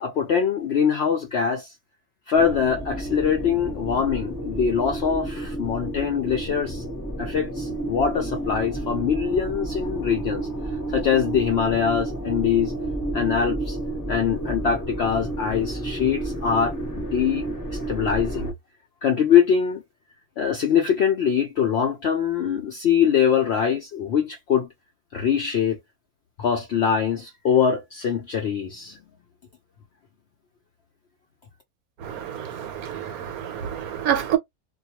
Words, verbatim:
a potent greenhouse gas, further accelerating warming. The loss of mountain glaciers affects water supplies for millions in regions such as the Himalayas, Andes, and Alps, and Antarctica's ice sheets are destabilizing, contributing uh, significantly to long-term sea level rise, which could reshape coastlines over centuries. Of course.